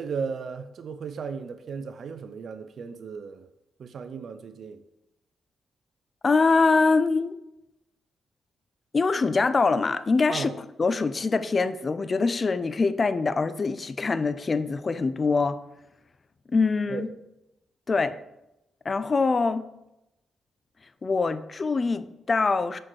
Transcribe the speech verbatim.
这个这部会上映的片子还有什么样的片子会上映吗？最近？嗯，因为暑假到了嘛，应该是很啊，多暑期的片子，我觉得是你可以带你的儿子一起看的片子会很多。嗯，对。对。然后我注意到